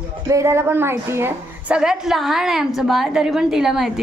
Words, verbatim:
वेदाला पण माहिती आहे, सगळ्यात लहान आहे आमचं बाळ तरी पण तिला माहिती